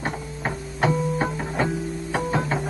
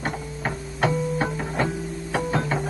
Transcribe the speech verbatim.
(no speech)